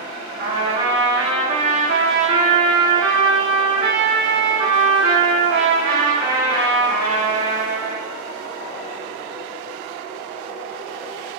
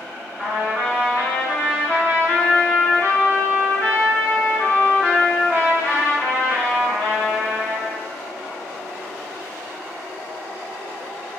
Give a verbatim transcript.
(no speech)